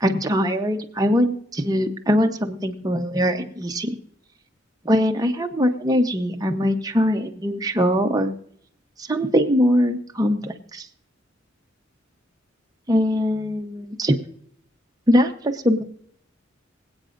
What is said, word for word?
I'm tired. I want to I want something familiar and easy. When I have more energy, I might try a new show or something more complex. And that flexibility